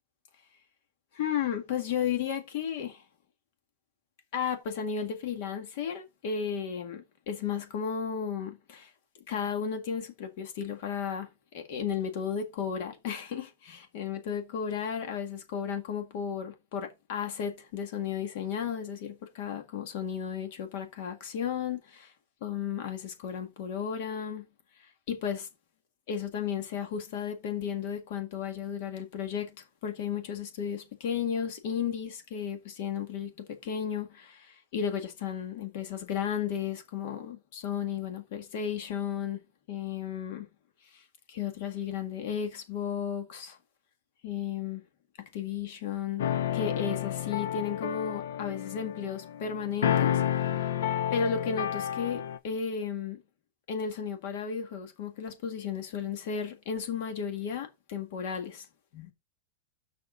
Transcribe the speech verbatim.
Hmm, pues yo diría que, ah, pues a nivel de freelancer, eh, es más como cada uno tiene su propio estilo para e- en el método de cobrar. En el método de cobrar, a veces cobran como por, por asset de sonido diseñado, es decir, por cada como sonido hecho para cada acción. Um, a veces cobran por hora. Y pues eso también se ajusta dependiendo de cuánto vaya a durar el proyecto, porque hay muchos estudios pequeños, indies, que pues tienen un proyecto pequeño y luego ya están empresas grandes como Sony, bueno, PlayStation, em, ¿qué otra así grande? Xbox, em, Activision, que es así, tienen como a veces empleos permanentes, pero lo que noto es que em, en el sonido para videojuegos como que las posiciones suelen ser en su mayoría temporales.